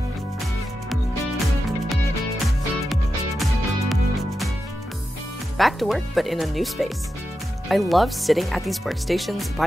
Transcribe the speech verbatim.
Back to work, but in a new space. I love sitting at these workstations by